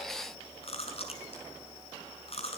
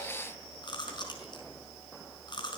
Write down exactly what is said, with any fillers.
(no speech)